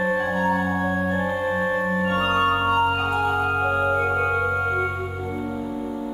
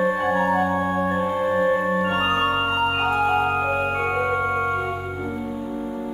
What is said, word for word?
(no speech)